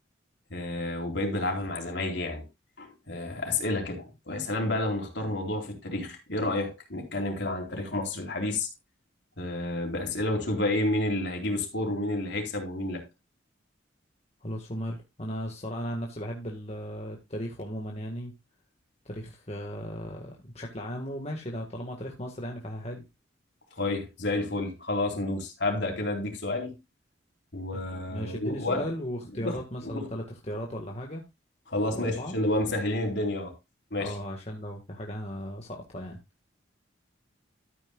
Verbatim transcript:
آه، وبقيت بلعبها مع زمايلي يعني. آه، أسئلة كده. ويا سلام بقى لو نختار موضوع في التاريخ، إيه رأيك نتكلم كده عن تاريخ مصر الحديث؟ آه، بأسئلة ونشوف بقى إيه، مين اللي هيجيب سكور ومين اللي هيكسب ومين لأ. خلاص وماله. انا الصراحه انا عن نفسي بحب ال- التاريخ عموما يعني. التاريخ آه، بشكل عام وماشي، ده طالما تاريخ مصر يعني فحلو. طيب زي الفل، خلاص ندوس. هبدأ كده أديك سؤال و... ماشي اديني و... و... سؤال واختيارات، مثلا و... ثلاث اختيارات ولا حاجه. خلاص او ماشي عشان اربعه. نبقى مسهلين الدنيا. اه ماشي. اه عشان لو في حاجه ساقطه يعني.